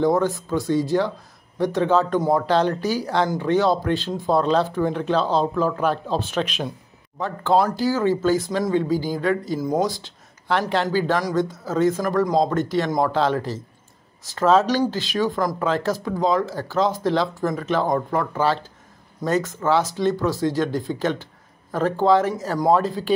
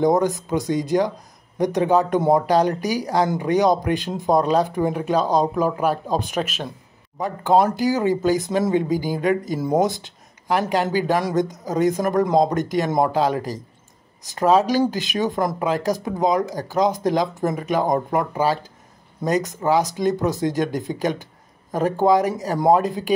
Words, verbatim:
low risk procedure with regard to mortality and reoperation for left ventricular outflow tract obstruction. But contive replacement will be needed in most and can be done with reasonable morbidity and mortality. Straddling tissue from tricuspid valve across the left ventricular outflow tract makes Rastrelli procedure difficult, requiring a modification